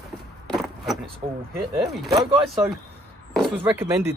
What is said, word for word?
Hoping it's all hit. There we go, guys. So this was recommended